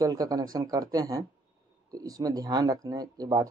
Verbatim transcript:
twelve का connection करते हैं तो इसमें ध्यान रखने की बात